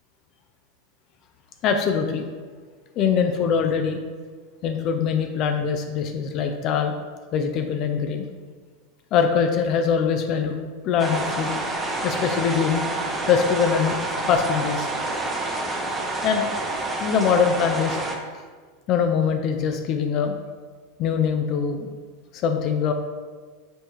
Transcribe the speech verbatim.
Absolutely. Indian food already include many plant-based dishes like dal, vegetable and grain. Our culture has always valued plant food, especially during festival and fasting days. And in the modern plant-based, no, no moment is just giving a new name to something up.